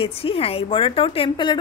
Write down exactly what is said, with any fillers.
দিয়েছি। হ্যাঁ, এই বর্ডারটাও টেম্পলের